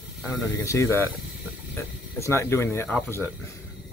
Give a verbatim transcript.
I don't know if you can see that. It's not doing the opposite.